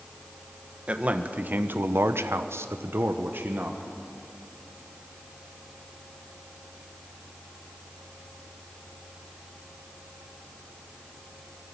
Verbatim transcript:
At length he came to a large house, at the door of which he knocked.